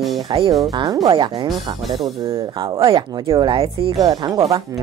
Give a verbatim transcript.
你还有糖果呀？真好，我的肚子好饿呀，我就来吃一个糖果吧。嗯。